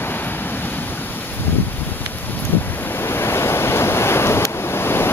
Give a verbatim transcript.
(no speech)